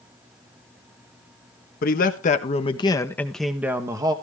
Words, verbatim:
But he left that room again and came down the hall.